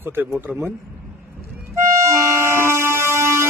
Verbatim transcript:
होते मोटरमन